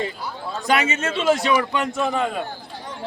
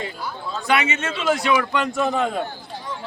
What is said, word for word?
सांगितले तुला शेवट पंचावन्न हजार.